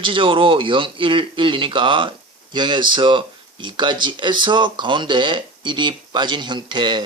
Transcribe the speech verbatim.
실질적으로 영, 일, 일이니까 영에서 이까지 해서 가운데 일이 빠진 형태